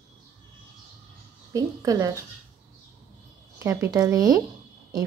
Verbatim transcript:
pink color. Capital A, A